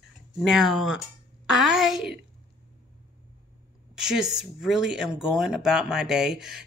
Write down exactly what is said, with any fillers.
Now, I just really am going about my day.